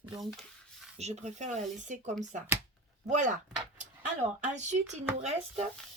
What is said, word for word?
Donc, je préfère la laisser comme ça. Voilà. Alors, ensuite, il nous reste